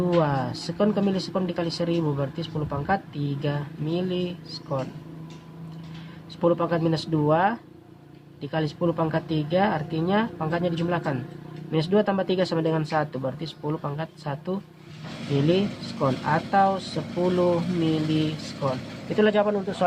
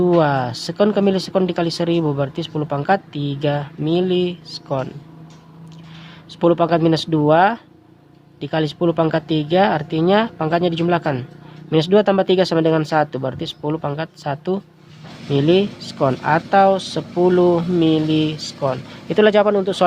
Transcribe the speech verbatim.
dua. Sekon ke milisekon dikali seribu berarti sepuluh pangkat tiga milisekon. sepuluh pangkat minus dua dikali sepuluh pangkat tiga, artinya pangkatnya dijumlahkan. Minus dua tambah tiga sama dengan satu, berarti sepuluh pangkat satu milisekon atau sepuluh milisekon. Itulah jawaban untuk soal